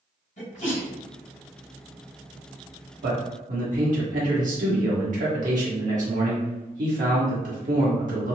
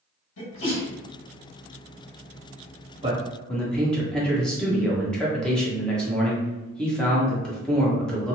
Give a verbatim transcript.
But when the painter entered his studio in trepidation the next morning, he found that the form of the